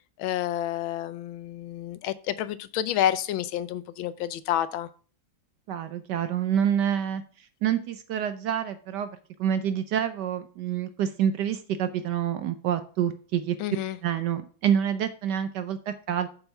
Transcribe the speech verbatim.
uhm, è è proprio tutto diverso e mi sento un pochino più agitata. Chiaro, chiaro. Non eh, non ti scoraggiare però perché come ti dicevo, mhmm, questi imprevisti capitano un po' a tutti, chi più chi Mh-mh. meno, e non è detto neanche a volte accada